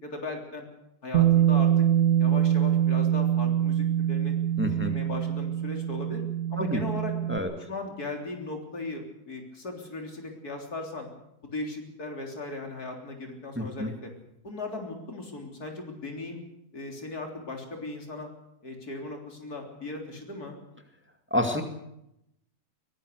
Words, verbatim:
Ya da belki de hayatımda artık yavaş yavaş biraz daha farklı müzik türlerini Hı hı. dinlemeye başladığım bir süreç de olabilir. Ama genel Tabii, olarak şu evet. an geldiğin noktayı, eee, kısa bir süre öncesiyle kıyaslarsan bu değişiklikler vs. hani, hayatına girdikten Hı sonra hı. özellikle bunlardan mutlu musun? Sence bu deneyim, eee, seni artık başka bir insana, eee, çevirme noktasında bir yere taşıdı mı? Aslın